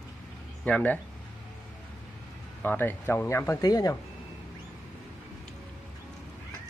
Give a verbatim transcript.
nhám đấy ngọt đây chồng nhám phân tí nhau